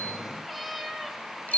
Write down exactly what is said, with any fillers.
(no speech)